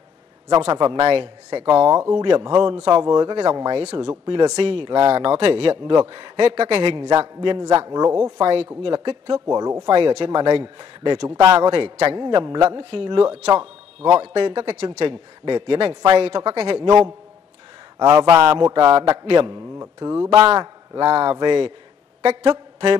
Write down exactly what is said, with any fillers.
Dòng sản phẩm này sẽ có ưu điểm hơn so với các cái dòng máy sử dụng pê lờ xê là nó thể hiện được hết các cái hình dạng, biên dạng lỗ phay cũng như là kích thước của lỗ phay ở trên màn hình để chúng ta có thể tránh nhầm lẫn khi lựa chọn gọi tên các cái chương trình để tiến hành phay cho các cái hệ nhôm. À, và một đặc điểm thứ ba là về cách thức thêm